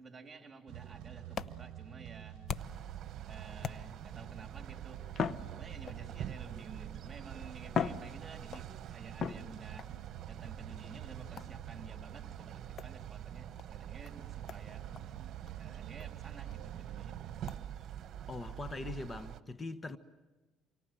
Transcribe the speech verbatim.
Sebenarnya emang udah ada, udah kebuka, cuma ya eh, gak tahu kenapa gitu. Nah yang baca sih saya lebih bingung. Cuma emang mirip-mirip kayak gitu lah. Jadi kayak ada yang udah datang ke dunianya, udah mempersiapkan dia banget untuk mengaktifkan kekuatannya supaya eh, dia kesana gitu ke dunia. Oh, aku ada ide sih bang. Jadi ter